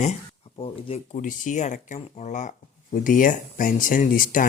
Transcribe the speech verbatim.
അപ്പോൾ ഇത് കുടിശ്ശിക അടക്കം ഉള്ള പുതിയ പെൻഷൻ ലിസ്റ്റാണ്.